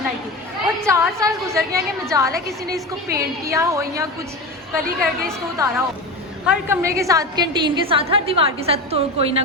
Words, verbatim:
और चार साल गुजर गए कि मजाल है किसी ने इसको पेंट किया हो या कुछ कली करके इसको उतारा हो। हर कमरे के साथ, कैंटीन के साथ, हर दीवार के साथ तो कोई ना